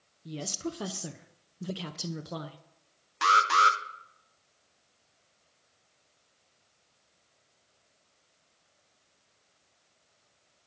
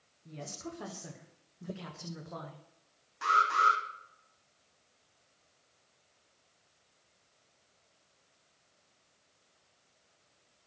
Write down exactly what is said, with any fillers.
Yes, Professor, the captain replied.